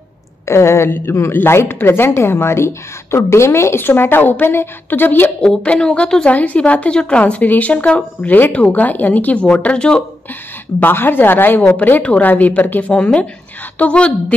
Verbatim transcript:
light present है हमारी, तो डे में स्टोमेटा ओपन है, तो जब ये ओपन होगा तो जाहिर सी बात है जो ट्रांसपिरेशन का रेट होगा, यानी कि वाटर जो बाहर जा रहा है, इवोपरेट हो रहा है वेपर के फॉर्म में, तो वो